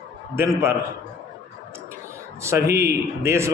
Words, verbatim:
दिन पर सभी देश